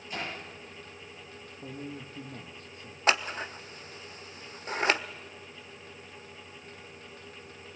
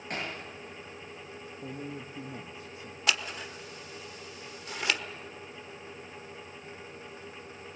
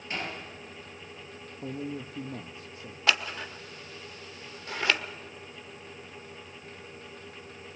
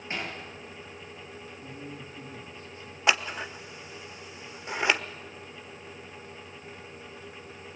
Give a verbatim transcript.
Only a few months, she said.